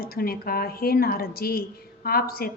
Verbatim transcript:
पृथु ने कहा, हे नारद जी, आपसे